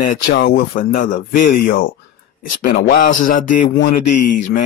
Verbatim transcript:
At y'all with another video. It's been a while since I did one of these, man.